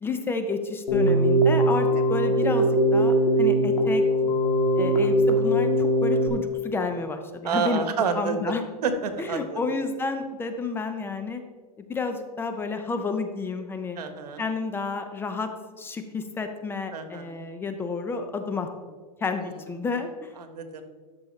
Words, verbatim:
Liseye geçiş döneminde artık, böyle, birazcık daha, hani, etek, eee, elbise bunlar çok, böyle, çocuksu gelmeye başladı, yani, benim A! kafamda. Anladım. O Anladım. yüzden dedim ben, yani, eee, birazcık daha, böyle, havalı giyeyim, Hı hani, hı. kendimi daha rahat, şık Hı hissetme hı. eee, ye doğru adım attım kendi Hımm. içimde. Anladım.